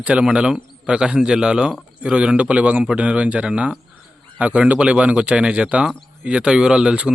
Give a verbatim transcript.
చల మండలం ప్రకాశం జిల్లాలో ఈరోజు రెండుపల్లి విభాగం పోటీ నిర్వహించారన్న ఆ రెండుపల్లి విభాగానికి వచ్చాయనే జత ఈ జత వివరాలు తెలుసుకుందాం.